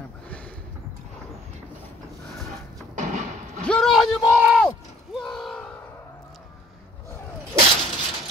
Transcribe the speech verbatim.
Geronimo!